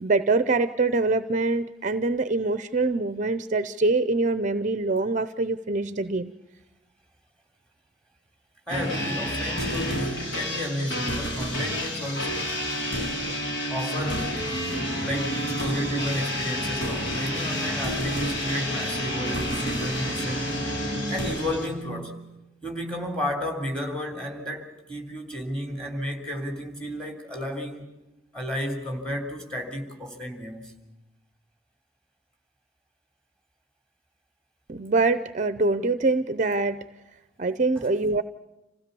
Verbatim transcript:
better character development, and then the emotional moments that stay in your memory long after you finish the game. I agree. Offline stories can be amazing, but online games also offer like story-driven experiences now. Many online R P Gs create massive worlds, season, mission, and evolving plots. You become a part of bigger world, and that keep you changing and make everything feel like alive, alive compared to static offline games. But uh, don't you think that I think uh, you are